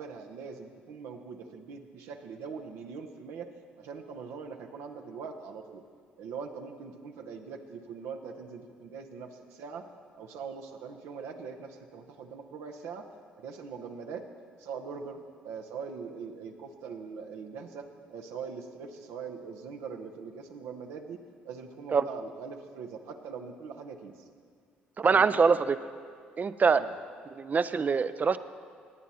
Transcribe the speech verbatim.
لازم تكون موجوده في البيت بشكل دوري مليون في الميه، عشان انت مضمون انك هيكون عندك الوقت على طول. اللي هو انت ممكن تكون فجاه يجي لك تليفون اللي هو انت هتنزل تكون جاهز لنفسك ساعه او ساعه ونص تعمل فيهم الاكل، لقيت نفسك انت متاح قدامك ربع ساعه جهاز المجمدات، سواء برجر، سواء الكفته الجاهزه، سواء الستريبس، سواء الزنجر اللي في اكياس المجمدات دي، لازم تكون موجوده على الاقل في الفريزر حتى لو من كل حاجه كيس. طب انا عندي سؤال يا صديقي، انت من الناس اللي ترشح